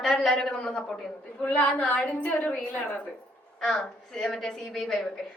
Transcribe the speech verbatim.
എല്ലാവരും ഒക്കെ നമ്മളെ സപ്പോർട്ട് ചെയ്യുന്നത്. ഫുള്ള് ആ നാടിന്റെ ഒരു റീലാണത്. ആ മറ്റേ സി ബി ഐ ഫൈവ് ഒക്കെ